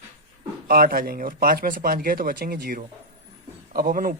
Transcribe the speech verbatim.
आठ आ जाएंगे और पाँच में से पाँच गए तो बचेंगे जीरो। अब अपन